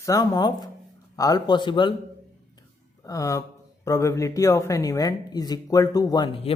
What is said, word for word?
Sum of all possible uh, probability of an event is equal to one. ये